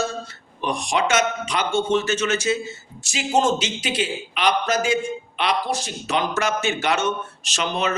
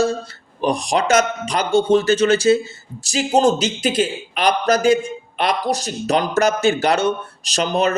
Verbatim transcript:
হঠাৎ ভাগ্য খুলতে চলেছে, যে কোনো দিক থেকে আপনাদের আকস্মিক ধনপ্রাপ্তির গাঢ় সম্ভাবনা